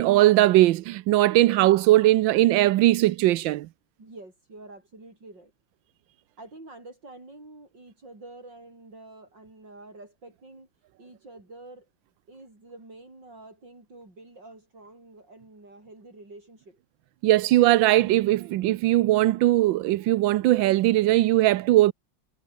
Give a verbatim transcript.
all the ways, not in household, in in every situation. Yes, you are absolutely right. I think understanding each other and uh, and uh, respecting each other is the main uh, thing to build a strong and uh, healthy relationship. Yes, you are right. If if if you want to, if you want to healthy religion, you have to